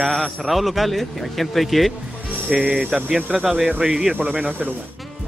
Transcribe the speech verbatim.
Ha cerrado locales, hay gente que eh, también trata de revivir por lo menos este lugar.